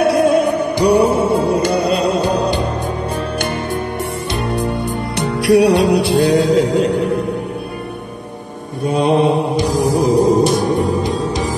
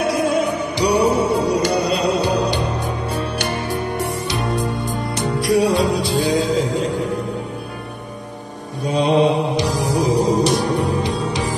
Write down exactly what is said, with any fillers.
돌아와 그 언제라도